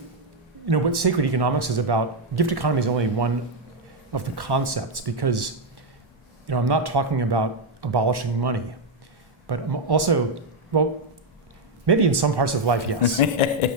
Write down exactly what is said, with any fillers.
You know, what sacred economics is about, gift economy is only one of the concepts, because, you know, I'm not talking about abolishing money, but I'm also, well, maybe in some parts of life, yes.